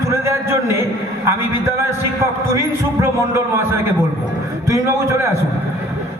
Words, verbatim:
তুলে দেওয়ার জন্যে আমি বিদ্যালয়ের শিক্ষক তুহিন শুভ্র মণ্ডল মহাশয়কে বলবো। তুহিনবাবু চলে আসুন।